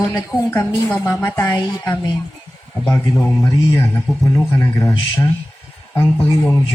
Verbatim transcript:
kung kami mamamatay. Amen. Aba, Ginoong Maria, napupuno ka ng grasya, ang Panginoong